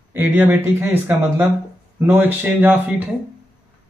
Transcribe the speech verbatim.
Adiabatic है, इसका मतलब नो एक्सचेंज ऑफ हीट है।